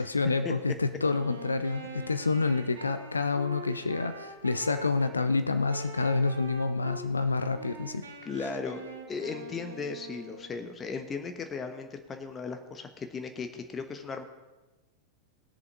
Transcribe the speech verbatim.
porque este es todo lo contrario. Este es uno en el que cada, cada uno que llega le saca una tablita más y cada vez nos unimos más y más, más rápido. ¿Sí? Claro, entiende, sí, lo sé, lo sé. Entiende que realmente España, una de las cosas que tiene, que, que creo que es una